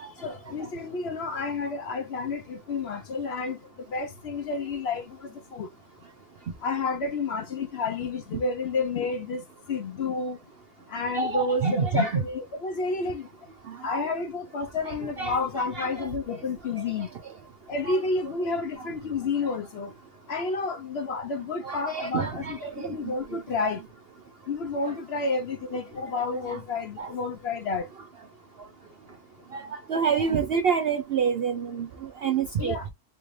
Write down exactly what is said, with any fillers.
So recently, you know, I had a, I planned a trip to Himachal, and the best thing which I really liked was the food. I had that Himachali thali, which wherein they made this siddu and those uh, chutney. It was really like I had it for the first time. I'm like, wow, so I'm trying something different cuisine. Everywhere you go, you have a different cuisine also. And you know the the good part about us is that you know, we want to try. We would want to try everything. Like, oh wow, we want to try, th- we want to try that. So have you visited any place in any state? Yeah,